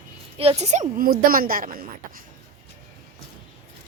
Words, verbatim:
ఇది వచ్చేసి ముద్ద మందారం అన్నమాట.